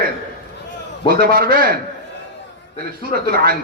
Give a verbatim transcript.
বলতে পারবেন? তাহলে সূরাতুল আন